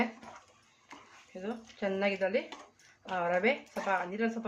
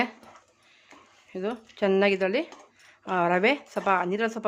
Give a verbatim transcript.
ಇದು ಚೆನ್ನಾಗಿ ಇದರಲ್ಲಿ ರವೆ ಸ್ವಲ್ಪ ನೀರಲ್ಲಿ ಸ್ವಲ್ಪ